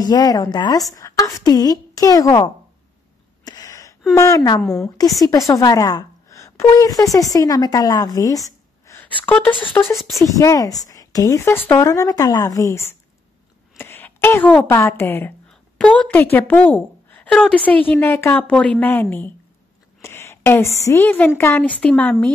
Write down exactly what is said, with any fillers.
γέροντας, αυτή και εγώ. «Μάνα μου», της είπε σοβαρά, «πού ήρθες εσύ να μεταλάβεις? Σκότωσες τόσες ψυχές και ήρθες τώρα να μεταλάβεις?» «Εγώ, πάτερ, πότε και πού?» ρώτησε η γυναίκα απορριμμένη. «Εσύ δεν κάνεις τη μαμή